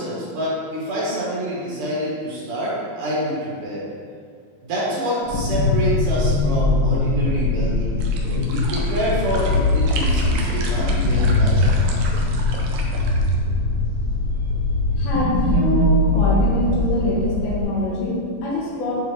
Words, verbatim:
But if I suddenly decided to start, I'd be prepared. That's what separates us from ordinary wealthy people. We prepare for contingencies we can't even imagine. Have you gotten into the latest technology? I just bought